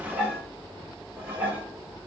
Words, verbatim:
(no speech)